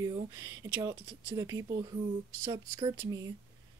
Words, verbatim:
you, and shout out to the people who subscribe to me.